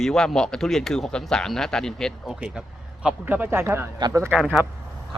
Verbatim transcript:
ว่าเหมาะกับทุเรียนคือหกสามสามนะตาดินเพชรโอเคครับขอบคุณครับอาจารย์ครับกราบนมัสการครับ